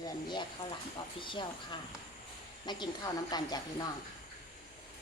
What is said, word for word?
เดือนแยกข้าวหลามออฟฟิเชียลค่ะมากินข้าวน้ำกันจากพี่น้อง